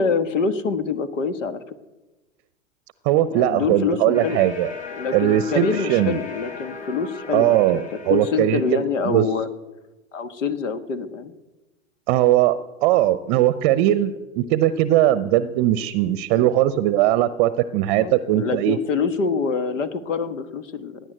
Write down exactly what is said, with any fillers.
فلوسهم بتبقى كويسة على فكرة. هو لا دول خد هقول فلوسهم لك حلوة، حاجة لكن الكارير مش حلو، الريسبشن لكن فلوس حلوة اه ككول هو سنتر الكارير يعني، أو بص أو سيلز أو كده، فاهم؟ هو اه هو كارير كده كده بجد مش مش حلو خالص، وبيضيع لك وقتك من حياتك وانت لكن ايه. فلوسه لا تقارن بفلوس ال